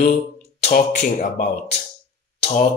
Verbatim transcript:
you talking about? Talk